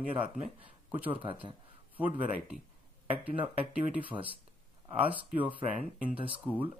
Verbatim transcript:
रात में कुछ और खाते हैं। Food variety, activity first, ask your friend in the school